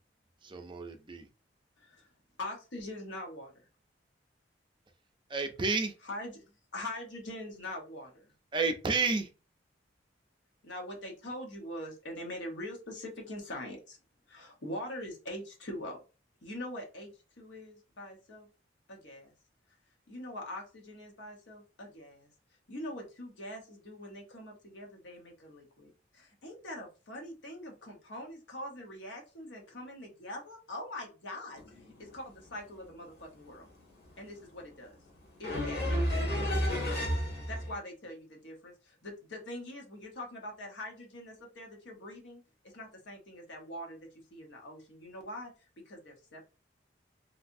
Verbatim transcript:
So mote it be. Oxygen's not water. A P. Hydro- hydrogen's not water. A P. Now what they told you was, and they made it real specific in science, water is H two O. You know what H two is by itself? A gas. You know what oxygen is by itself? A gas. You know what two gases do when they come up together? They make a liquid. Ain't that a funny thing of components causing reactions and coming together? Oh my God. It's called the cycle of the motherfucking world. And this is what it does. It's gas. That's why they tell you the difference. The, the thing is, when you're talking about that hydrogen that's up there that you're breathing, it's not the same thing as that water that you see in the ocean. You know why? Because they're separate.